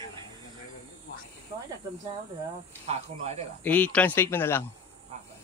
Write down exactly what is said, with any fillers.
Nói đặt làm sao được? Hà không nói được à? I-translate mo na lang.